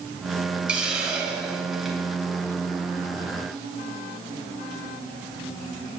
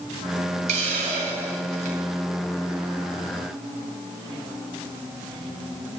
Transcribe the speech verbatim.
(no speech)